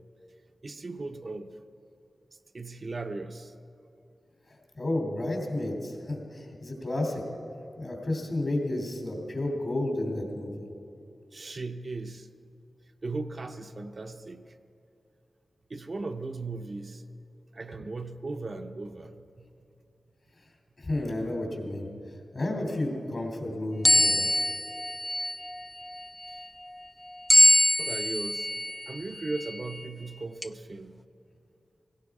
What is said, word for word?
It still holds up. It's hilarious. Oh, Bridesmaids. It's a classic. Uh, Kristen Wiig is uh, pure gold in that movie. She is. The whole cast is fantastic. It's one of those movies I can watch over and over. Hmm, I know what you mean. I have a few comfort movies for that. What are yours? I'm really curious about people's comfort film.